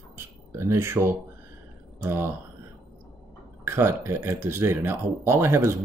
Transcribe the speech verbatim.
initial uh, cut at, at this data. Now, all I have is